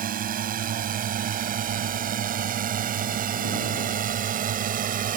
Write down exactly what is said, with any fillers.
(no speech)